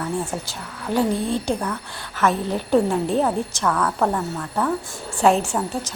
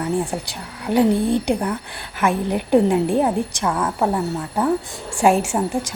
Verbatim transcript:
కానీ అసలు చాలా నీట్గా హైలైట్ ఉందండి. అది చేపలు అన్నమాట. సైడ్స్ అంతా